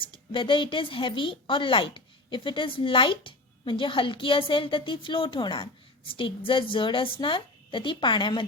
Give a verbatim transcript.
whether it is heavy or light. If it is light म्हणजे हलकी असेल तर ती फ्लोट होणार. स्टिक जर जड असणार तर ती पाण्यामध्ये